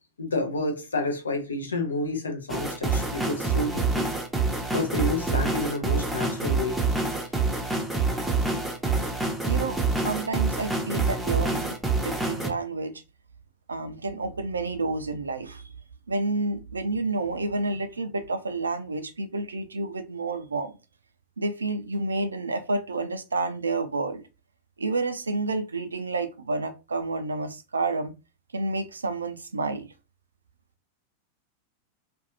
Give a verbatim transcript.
The words that is why regional movies and songs just feel so because they don't stand on emotional stories. You know, sometimes I feel that learning a different language um, can open many doors in life. When when you know even a little bit of a language, people treat you with more warmth. They feel you made an effort to understand their world. Even a single greeting like vanakkam or namaskaram can make someone smile.